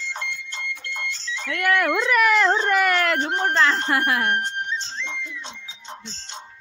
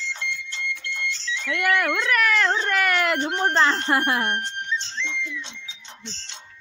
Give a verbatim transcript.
Hurray, hurray, hurray, jumbo dah.